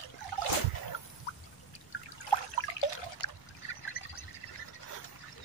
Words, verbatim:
(no speech)